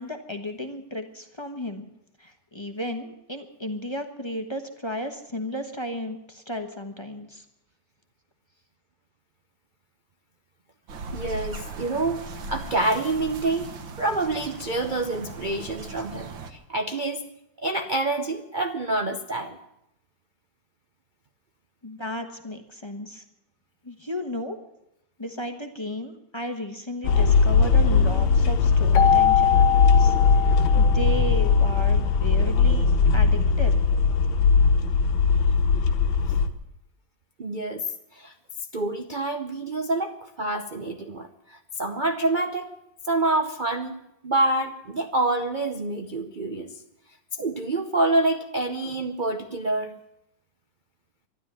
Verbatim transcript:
the editing tricks from him. Even in India, creators try a similar style, style sometimes. Yes, you know, a Gary Minty probably drew those inspirations from him. At least in energy, if not a style. That makes sense. You know, beside the game, I recently discovered a lots of story time channels. They are weirdly addictive. Yes, story time videos are like fascinating one. Some are dramatic, some are funny, but they always make you curious. So, do you follow like any in particular?